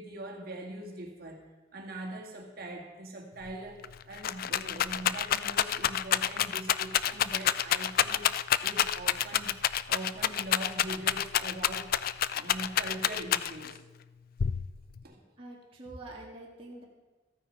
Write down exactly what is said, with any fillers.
your values differ. Another subtitle, subtitle and uh, most important distinction that I feel is often often lost debate about mm, culture issues. Uh, true, and I think